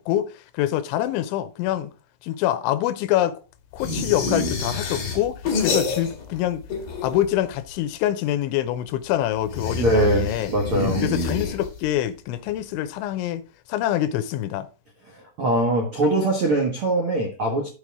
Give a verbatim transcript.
고 그래서 자라면서 그냥 진짜 아버지가 코치 역할도 다 하셨고 그래서 지, 그냥 아버지랑 같이 시간 지내는 게 너무 좋잖아요. 그 어린 나이에. 네, 맞아요. 그래서 자연스럽게 그냥 테니스를 사랑해 사랑하게 됐습니다. 아, 저도 사실은 처음에 아버지